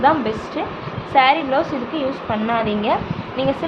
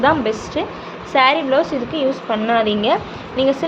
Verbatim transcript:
தான் best. Sari blouse இதுக்கு use பண்ணாதீங்க. நீங்கள்